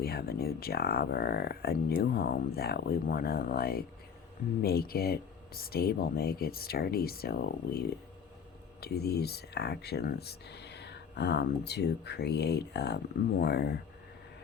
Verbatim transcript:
we have a new job or a new home, that we want to like make it stable, make it sturdy. So we do these actions um, to create a more